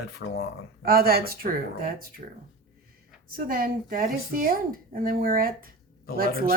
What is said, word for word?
for long. Oh, that's true. That's true. So then that is the end. And then we're at, the let's